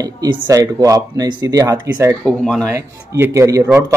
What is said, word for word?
इस साइड को आपने सीधे हाथ की साइड को घुमाना है। ये कैरियर रॉड